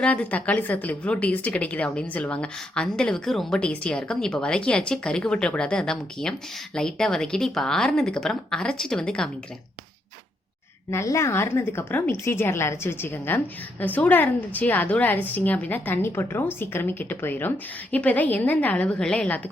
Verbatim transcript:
அது தக்காளி சாதத்தில் இவ்வளோ டேஸ்ட் கிடைக்குது அப்படின்னு சொல்லுவாங்க. அந்த அளவுக்கு ரொம்ப டேஸ்டியாக இருக்கும். இப்போ வதக்கியாச்சு, கருகு விட்டுறக்கூடாது, அதுதான் முக்கியம். லைட்டாக வதக்கிட்டு இப்போ ஆறுனதுக்கப்புறம் அரைச்சிட்டு வந்து காமிக்கிறேன். நல்லா ஆறுனதுக்கப்புறம் மிக்சி ஜாரில் அரைச்சி வச்சுக்கோங்க. சூடாக இருந்துச்சு அதோடு அரைச்சிட்டிங்க அப்படின்னா தண்ணி பட்டுரும், சீக்கிரமே கெட்டு போயிடும். இப்போ இதை எந்தெந்த அளவுகளில் எல்லாத்துக்கும்